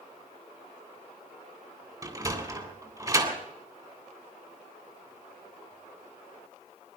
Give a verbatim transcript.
(no speech)